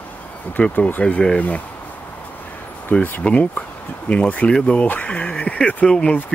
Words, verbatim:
вот этого хозяина. То есть внук унаследовал этого москвича.